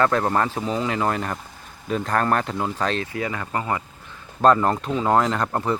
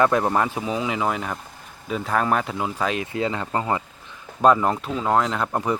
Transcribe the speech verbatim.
ไปประมาณชั่วโมงน้อยๆนะครับเดินทางมาถนนสายเอเชียนะครับมาหอดบ้านหนองทุ่งน้อยนะครับอำเภอ